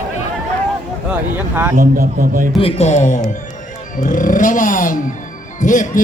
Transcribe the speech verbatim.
ลำดับต่อไปด้วยก่อระหว่างเทพ